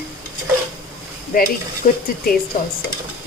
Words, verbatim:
Very good to taste also.